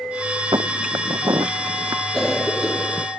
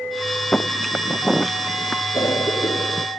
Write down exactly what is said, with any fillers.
(no speech)